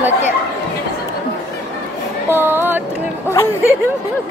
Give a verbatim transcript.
Kayak potrim